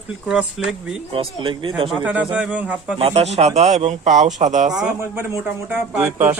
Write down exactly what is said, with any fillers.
cross ফ্লেক B cross ফ্লেক B মাথা সাদা এবং হাত পা মাথা সাদা এবং পাও সাদা আছে একবারে মোটা মোটা দুই পাশ